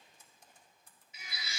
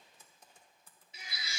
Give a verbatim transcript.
(no speech)